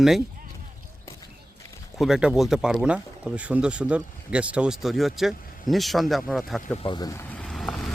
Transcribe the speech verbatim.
নেই, খুব একটা বলতে পারবো না, তবে সুন্দর সুন্দর গেস্ট হাউস তৈরি হচ্ছে, নিঃসন্দেহে আপনারা থাকতে পারবেন।